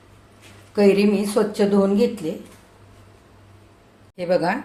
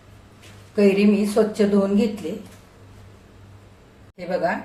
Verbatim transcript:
कैरी मी स्वच्छ धुवून घेतली. हे बघा,